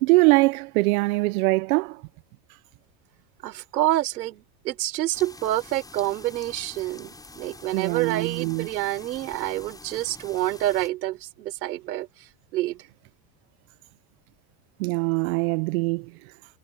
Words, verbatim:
Do you like biryani with raita? Of course, like it's just a perfect combination. Like whenever I eat Yeah. biryani, I would just want a raita bes- beside my plate. Yeah, I agree.